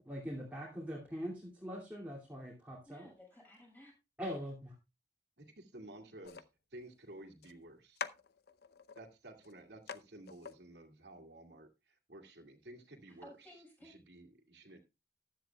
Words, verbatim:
Like in the back of their pants, it's lesser. That's why it pops no, out. The, I don't know. Oh, well, no. I think it's the mantra of things could always be worse. That's that's what I, that's the symbolism of how Walmart works for me. Things could be worse. Oh, things could... You should be. You shouldn't.